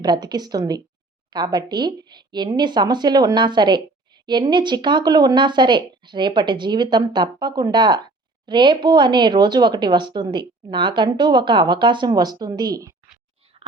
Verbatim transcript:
బ్రతికిస్తుంది. కాబట్టి ఎన్ని సమస్యలు ఉన్నా సరే, ఎన్ని చికాకులు ఉన్నా సరే, రేపటి జీవితం తప్పకుండా, రేపు అనే రోజు ఒకటి వస్తుంది, నాకంటూ ఒక అవకాశం వస్తుంది